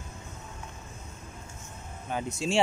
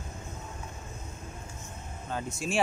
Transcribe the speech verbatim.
Nah, di sini